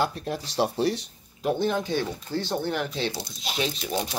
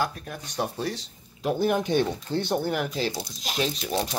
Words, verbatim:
Stop picking at the stuff, please. Don't lean on table. Please don't lean on a table because it shakes it while I'm talking.